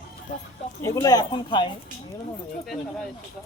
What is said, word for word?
এগুলো এখন খায়, এগুলো